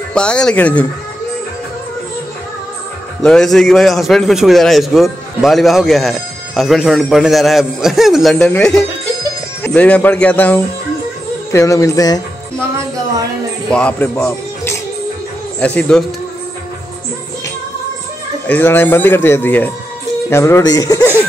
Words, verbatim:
पागल है क्या तुम? जैसे कि भाई हस्बैंड को छू जा रहा है, इसको बाल विवाह हो गया है, हस्बैंड पढ़ने जा रहा है लंदन में। भाई मैं पढ़ के आता हूँ, फिर हम लोग मिलते हैं। बाप रे बाप, ऐसी दोस्त ऐसी लड़ाई बंदी करती रहती है यहाँ पे रोटी।